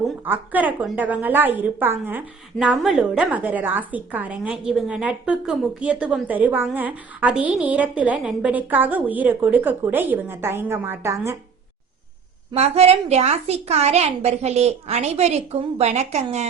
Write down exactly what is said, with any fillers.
அக்கறை கொண்டவங்களா இருப்பாங்க நம்மளோட மகர ராசிக்காரங்க. இவங்க நட்புக்கு முக்கியத்துவம் தருவாங்க. அதே நேரத்துல நண்பனுக்காக உயிரை கொடுக்க கூட இவங்க தயங்க மாட்டாங்க. மகரம் ராசிக்கார அன்பர்களே, அனைவருக்கும் வணக்கங்க.